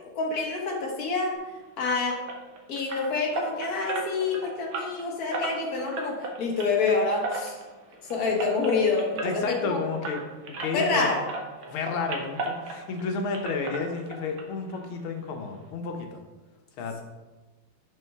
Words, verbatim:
cumpliendo fantasía, ah, y no fue como que, ay, sí, pues también, o sea, que aquí, pero como, listo, bebé, ahora te hemos unido. Exacto, como que... que fue raro. Fue raro. Incluso me atrevería a decir que fue un poquito incómodo, un poquito. O sea,